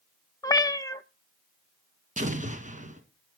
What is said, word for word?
Meow.